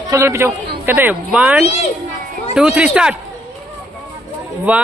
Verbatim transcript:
चलो पीछे कहते हैं one two three start. One